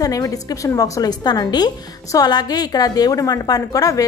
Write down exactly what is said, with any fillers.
అనేవి డిస్క్రిప్షన్ బాక్స్లో ఇస్తానండి. సో అలాగే ఇక్కడ దేవుడి మండపానికి కూడా